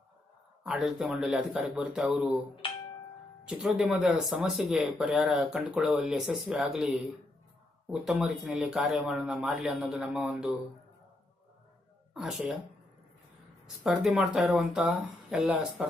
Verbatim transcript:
ಆಡಳಿತ ಮಂಡಳಿ ಅಧಿಕಾರಕ್ಕೆ ಬರುತ್ತೆ ಅವರು ಚಿತ್ರೋದ್ಯಮದ ಸಮಸ್ಯೆಗೆ ಪರಿಹಾರ ಕಂಡುಕೊಳ್ಳುವಲ್ಲಿ ಯಶಸ್ವಿ ಆಗಲಿ, ಉತ್ತಮ ರೀತಿಯಲ್ಲಿ ಕಾರ್ಯವನ್ನು ಮಾಡಲಿ ಅನ್ನೋದು ನಮ್ಮ ಒಂದು ಆಶಯ. ಸ್ಪರ್ಧೆ ಮಾಡ್ತಾ ಇರುವಂಥ ಎಲ್ಲ ಸ್ಪರ್ಧೆ